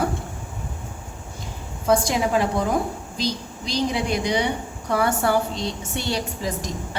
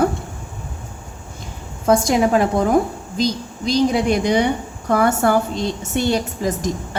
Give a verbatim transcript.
first என்ன பண்ண போறோம் v vங்கிறது எது cos of a cx plus d